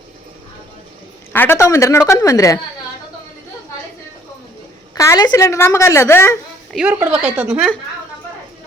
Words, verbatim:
auto ತೊಗೊಂಬಂದ್ರಿ ನಡ್ಕೊಂತ ಬಂದ್ರಿ ಖಾಲಿ cylinder ನಮಗಲ್ಲ ಅದು ಇವ್ರು ಕೊಡ್ಬೇಕಾಯ್ತದ ಹಾಂ